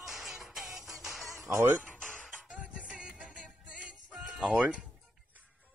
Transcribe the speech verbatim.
Ahoj. Ahoj.